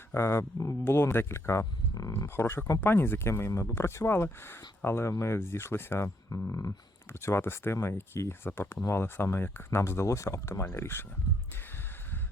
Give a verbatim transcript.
Було декілька хороших компаній, з якими ми б працювали, але ми зійшлися працювати з тими, які запропонували саме, як нам здалося, оптимальне рішення.